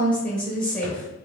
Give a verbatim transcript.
Holmes thinks it is safe.